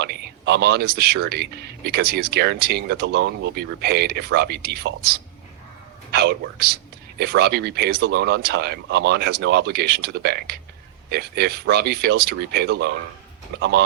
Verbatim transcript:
money. Aman is the surety because he is guaranteeing that the loan will be repaid if Ravi defaults. How it works. If Ravi repays the loan on time, Aman has no obligation to the bank. If, if Ravi fails to repay the loan, Aman